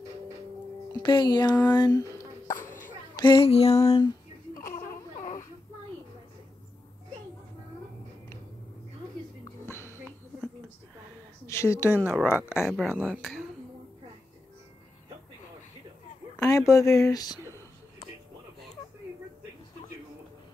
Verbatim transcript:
Pigyon. Pigyon. She's doing the rock eyebrow look. Eye boogers.